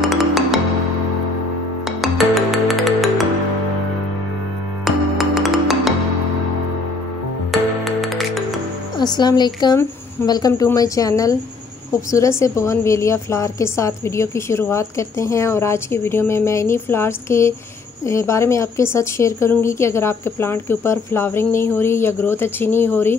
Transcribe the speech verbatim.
अस्सलाम वालेकुम, welcome to my channel. खूबसूरत से बोगनवेलिया फ्लावर के साथ वीडियो की शुरुआत करते हैं। और आज की वीडियो में मैं इन्हीं फ्लावर्स के बारे में आपके साथ शेयर करूंगी कि अगर आपके प्लांट के ऊपर फ्लावरिंग नहीं हो रही या ग्रोथ अच्छी नहीं हो रही